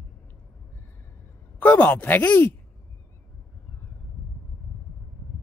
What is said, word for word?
Come on, Peggy.